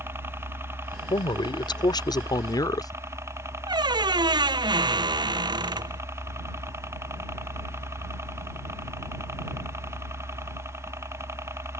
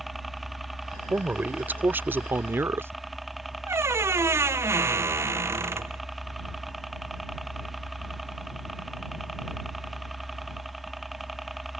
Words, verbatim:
Formerly, its course was upon the earth.